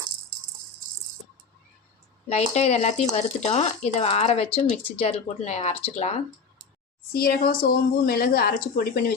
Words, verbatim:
லைட்டாக இது எல்லாத்தையும் வறுத்துட்டோம். இதை ஆற வச்சு மிக்ஸி ஜாரில் போட்டு அரைச்சிக்கலாம். சீரகம், சோம்பு, மிளகு அரைச்சி பொடி பண்ணி